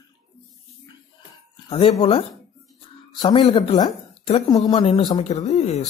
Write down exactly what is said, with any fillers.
அதே போல் சமையல் கட்டில் கிழக்கு முகமாக நின்று சமைக்கிறது